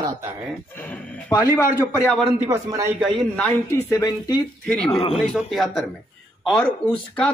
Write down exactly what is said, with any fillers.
आता है। पहली बार जो पर्यावरण दिवस मनाई गई नाइनटीन सेवेंटी थ्री में, उन्नीस सौ तिहत्तर में, और उसका